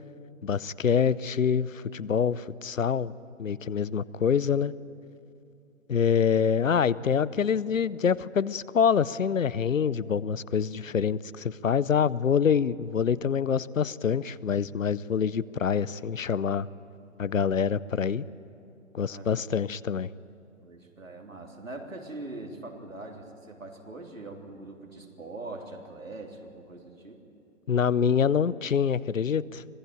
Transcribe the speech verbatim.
basquete, futebol, futsal, meio que a mesma coisa, né? É... Ah, e tem aqueles de, de época de escola, assim, né? Handball, umas coisas diferentes que você faz. Ah, vôlei, vôlei também gosto bastante, mas mais vôlei de praia, assim, chamar a galera pra ir. Gosto Ah, bastante também. vôlei de praia é massa. Na época de, de faculdade, assim, você participou de algum grupo de esporte, atlético, alguma coisa do tipo? Na minha não tinha, acredita?